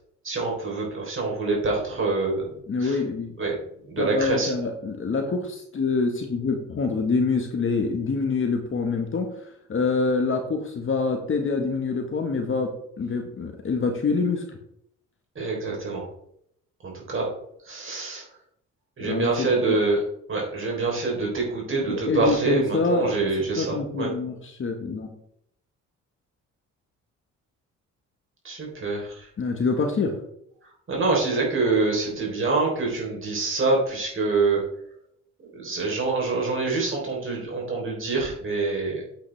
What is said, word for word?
Si on peut, si on voulait perdre, euh, Oui, oui. ouais, de la Car, euh, car graisse. la course, euh, si tu veux prendre des muscles et diminuer le poids en même temps, euh, la course va t'aider à diminuer le poids, mais va, elle va tuer les muscles. Exactement. En tout cas, j'ai Donc, bien c'est fait pour, de, ouais, j'ai bien fait de t'écouter, de te pour éviter parler. Maintenant, ça, j'ai, j'ai c'est ça ça. comment Ouais. marche. Non. Super. Euh, Tu dois partir. Ah non, je disais que c'était bien que tu me dises ça, puisque c'est- j'en j'en- j'en ai juste entendu, entendu dire, mais